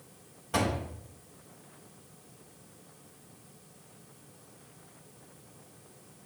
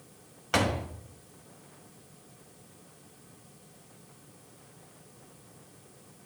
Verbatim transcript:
(no speech)